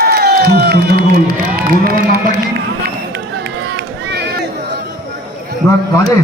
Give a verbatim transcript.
খুব সুন্দর গোল। গোলরের নামটা কি? রাজেশ।